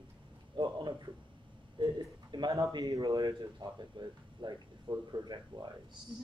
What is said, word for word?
Oh, on a pr it, it, it might not be related to the topic, but like for project-wise. Mm-hmm.